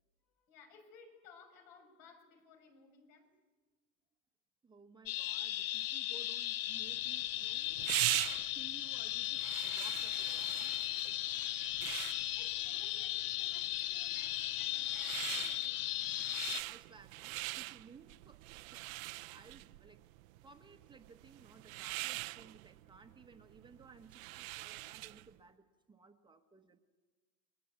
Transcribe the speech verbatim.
Yeah, if we talk about bugs before removing them. Oh my god, the people go don't make me, you know, kill you or you just walk away, you know. It's negotiation with the mosquito life and a bad situation. I swear, man, if you move, I like for me it's like the thing, you know, the cockroach thing is I can't even know, even though I'm six feet tall, I can't able to bear the small cockroach that